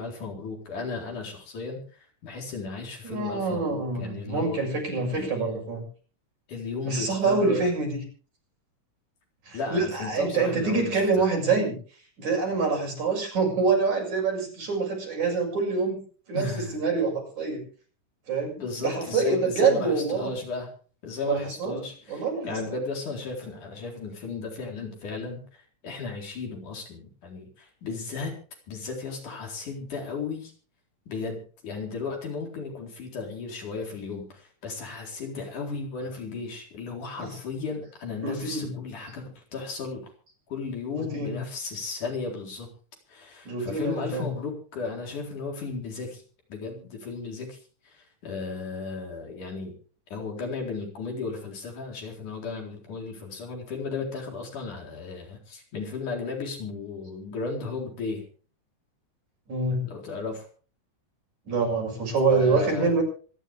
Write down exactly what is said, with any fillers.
ألف مبروك. أنا أنا شخصيا بحس إني عايش في فيلم ألف مبروك، يعني مم. ممكن اليوم فكرة فكرة برضه فاهم. اليوم بس صعب قوي بيتكرر. الفهم دي. لا أنا لا، فهمتها انت انت بصراحة من تيجي أول ما تكلم واحد شفتها. زيي، ده انا ما لاحظتهاش. هو انا واحد زي بقى لي ست شهور ما خدتش اجازه، وكل يوم في نفس السيناريو حرفيا. فاهم؟ ده بالظبط. حرفيا، ده ازاي ازاي ما بجد لاحظتهاش والله. بقى؟ ازاي ما ما لاحظتهاش لاحظتهاش؟ والله ما يعني بجد لاحظتها. اصلا انا شايف ان انا شايف ان الفيلم ده فعلا فعلا احنا عايشينه اصلا يعني. بالذات بالذات يا اسطى حسيت ده قوي بجد. يعني دلوقتي ممكن يكون في تغيير شويه في اليوم، بس حسيت ده قوي وانا في الجيش، اللي هو حرفيا انا نفس روتين. كل حاجه بتحصل كل يوم روتين. بنفس الثانيه بالظبط. روتين ففيلم قوي ألف فعلا. مبروك أنا شايف إن هو فيلم ذكي، بجد فيلم ذكي. آه يعني هو جامع بين الكوميديا والفلسفة. أنا شايف إن هو جامع بين الكوميديا والفلسفة. الفيلم ده متاخد أصلا آه، من فيلم أجنبي اسمه جراند هوك داي، مم. لو تعرفه. لا ما اعرفوش، هو واخد ده. منه